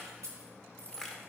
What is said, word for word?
(no speech)